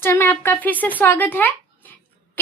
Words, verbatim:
में आपका फिर से स्वागत है।